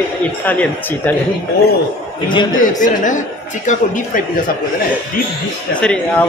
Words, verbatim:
Italian cheetah. Oh, ini பேர் என்ன? Chicago deep fry pizza சாப்பிடுறது என்ன? Deep dish. சரி